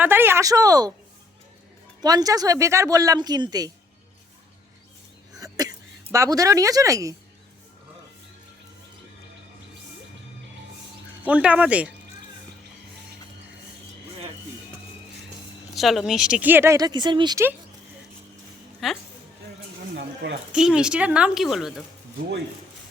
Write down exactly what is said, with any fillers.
তাড়াতাড়ি আসো, পঞ্চাশ হয়ে বেকার বললাম কিনতে। বাবুদেরও নিয়েছো নাকি? কোনটা আমাদের? চলো মিষ্টি কি এটা? এটা কিসের মিষ্টি? হ্যাঁ কি মিষ্টিটার নাম কি বলবো তো? দই।